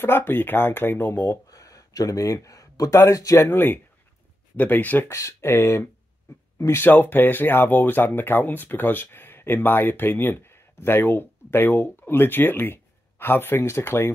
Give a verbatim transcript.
for that, but you can't claim no more. Do you know what I mean? But that is generally the basics. Um, myself personally, I've always had an accountant because, in my opinion, they will they will legitimately have things to claim